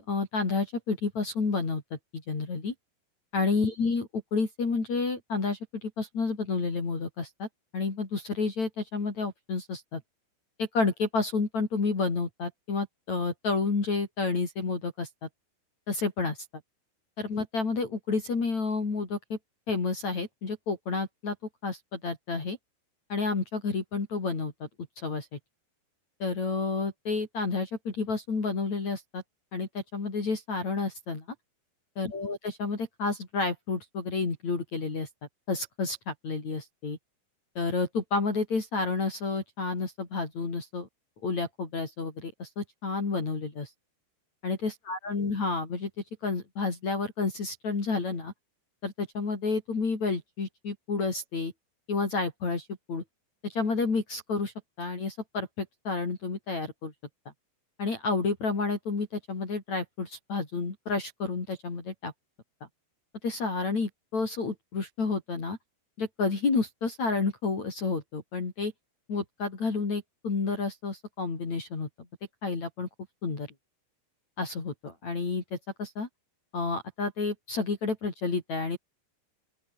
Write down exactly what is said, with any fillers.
अ, तांदळाच्या पिठीपासून बनवतात ती जनरली आणि उकडीचे म्हणजे तांदळाच्या पिठीपासूनच बनवलेले मोदक असतात आणि मग दुसरे जे त्याच्यामध्ये ऑप्शन्स असतात, ते कणकेपासून पण तुम्ही बनवतात किंवा अ, तळून जे तळणीचे मोदक असतात, तसे पण असतात. तर मग त्यामध्ये उकडीचे मे अ, मोदक हे फेमस आहेत. म्हणजे कोकणातला तो खास पदार्थ आहे आणि आमच्या घरी पण तो बनवतात उत्सवासाठी. तर अ, ते तांदळाच्या पिठीपासून बनवलेले असतात आणि त्याच्यामध्ये जे सारण असतं ना, तर अ, त्याच्यामध्ये खास ड्राय फ्रुट्स वगैरे इन्क्लूड केलेले असतात. खसखस टाकलेली असते. तर अ, तुपामध्ये ते सारण असं छान असं भाजून असं ओल्या खोबऱ्याचं वगैरे असं छान बनवलेलं असतं. आणि ते सारण हां, म्हणजे त्याची कन भाजल्यावर कन्सिस्टंट झालं ना, तर त्याच्यामध्ये तुम्ही वेलचीची पूड असते किंवा जायफळाची पूड त्याच्यामध्ये मिक्स करू शकता आणि असं परफेक्ट सारण तुम्ही तयार करू शकता. आणि आवडीप्रमाणे तुम्ही त्याच्यामध्ये ड्रायफ्रुट्स भाजून क्रश करून त्याच्यामध्ये टाकू शकता. मग ते सारण इतकं असं उत्कृष्ट होतं ना, म्हणजे कधीही नुसतं सारण खाऊ असं होतं. पण ते मोदकात घालून एक सुंदर असं असं कॉम्बिनेशन होतं. मग ते खायला पण खूप सुंदर लागतं. असं होतं आणि त्याचा कसा अ, आता ते सगळीकडे प्रचलित आहे आणि